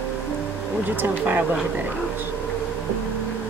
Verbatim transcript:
What would you tell Firebug at that age?